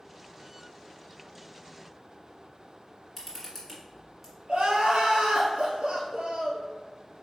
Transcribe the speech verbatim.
(no speech)